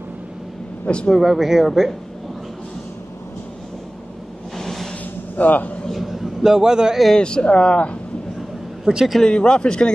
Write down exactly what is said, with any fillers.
Let's move over here a bit. Uh, the weather is uh, particularly rough. It's going to